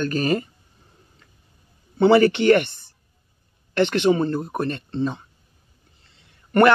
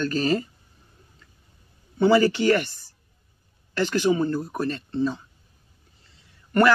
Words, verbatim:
Maman de qui est-ce? Est-ce que son monde nous reconnaît? Non. Moi,